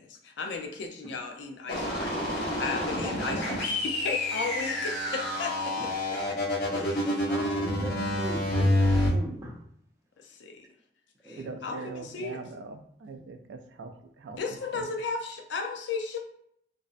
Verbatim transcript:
I'm in the kitchen, y'all, eating ice cream. I've been eating ice cream all week. Let's see. I'll give me see. Yeah, though. I think that's healthy. This one doesn't have, sh I don't see sugar.